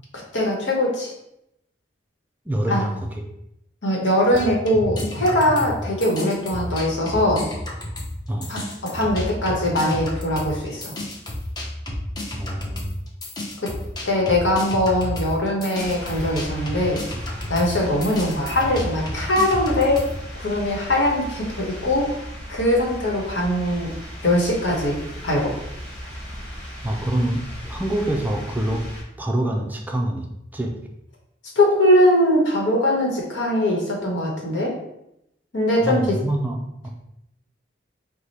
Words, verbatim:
그때가 최고지. 여름 아, 양고기. 어, 여름이고 해가 되게 오랫동안 떠 있어서 어. 밤, 밤 늦게까지 많이 돌아볼 수 있어. 그때 내가 한번 여름에 간 적이 있었는데 날씨가 너무 좋은 거야. 하늘이 정말 파란데 구름이 하얀게 돌고 그 상태로 밤 열 시까지 밝어. 아, 그럼 한국에서 글로 바로 가는 직항은 있지? 스톡홀름 바로 가는 직항이 있었던 것 같은데? 근데 좀 아, 비싸. 얼마나?